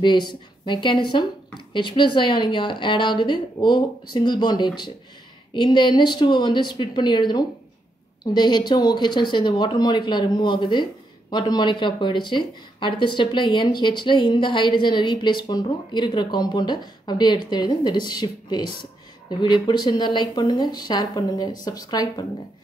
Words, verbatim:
base. Mechanism H plus ion இங்க add ஆகுது O single bond H. இந்த N H two வந்து split பண்ணி எழுதுறோம். இந்த H உம் OH உம் சேர்ந்து water molecule remove ஆகுது. water molecule போயிடுச்சு. அடுத்த ஸ்டெப்ல N H ல இந்த ஹைட்ரஜனை ரீப்ளேஸ் பண்றோம். இருக்கிற காம்பவுண்ட அப்படியே எடுத்து எழுது. இந்த shift base. இந்த வீடியோ பிடிச்சிருந்தா லைக் பண்ணுங்க, ஷேர் பண்ணுங்க, சப்ஸ்கிரைப் பண்ணுங்க.